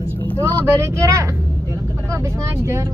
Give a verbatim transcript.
Tuh balik kira. Aku habis ngajar.